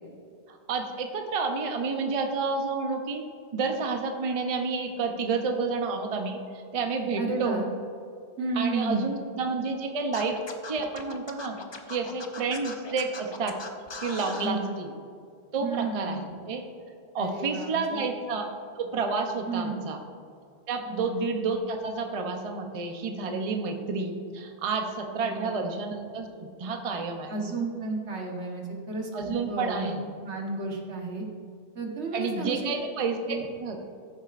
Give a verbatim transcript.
आज एकत्र आम्ही आम्ही म्हणजे आता असं म्हणू, की दर सहा सात महिन्यांनी आम्ही एक तिघं-चौघं जण आहोत आम्ही. ते आम्ही अरे भेटतो. वाह! हं, हं, आणि अजून हं. सुद्धा म्हणजे जे काही लाईफचे आपण म्हणतो ना, की असे फ्रेंड्स जे असतात, की लाँग हं. लास्टिंग तो प्रकार आहे. हं. म्हणजे अरे वाह! ऑफिसला म्हणजे जायचा तो प्रवास होता हं. आमचा. त्या दो दीड दोन तासाच्या प्रवासामध्ये ही झालेली मैत्री आज सतरा अठरा बापरे! वर्षानंतर सुद्धा कायम आहे. अजून पण कायम आहे. म्हणजे खरंच अजून खूप पण अ, आहे. छान गोष्ट आहे. तर तुम्ही मला आणि सांगू जे काही मी शकता, पैसे की